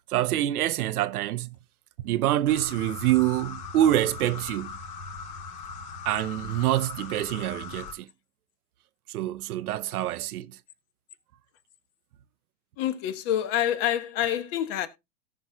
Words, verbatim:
So I'll say in essence at times the boundaries reveal who respects you and not the person you are rejecting. So so that's how I see it. Okay, so I I I think I